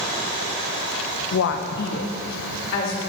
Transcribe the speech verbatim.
Why eat it? As